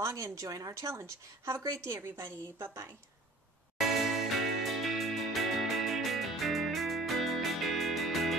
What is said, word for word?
log in, join our challenge. Have a great day, everybody. Bye-bye.